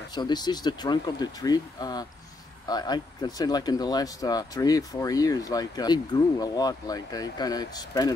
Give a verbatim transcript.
So this is the trunk of the tree. Uh, I, I can say like in the last uh, three, four years, like uh, it grew a lot. Like it kind of expanded